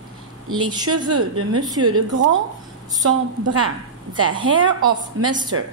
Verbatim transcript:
Les cheveux de Monsieur Legrand sont bruns. The hair of Mister